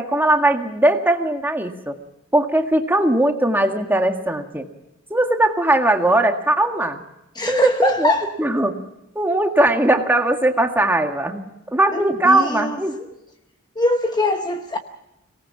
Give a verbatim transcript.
como ela vai determinar isso? Porque fica muito mais interessante. Se você está com raiva agora, calma. Muito, muito ainda para você passar raiva. Vai com calma. E eu fiquei assim,